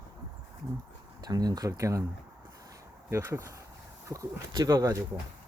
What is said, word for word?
작년 그렇게는 흙, 흙 찍어가지고